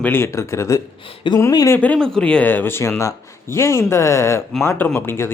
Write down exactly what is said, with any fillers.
வெளியிட்டிருக்கிறது. இது உண்மையிலேயே பெருமைக்குரிய விஷயந்தான். ஏன் இந்த மாற்றம் அப்படிங்கிறது